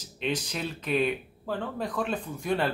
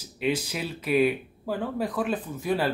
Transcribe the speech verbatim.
es el que, bueno, mejor le funciona al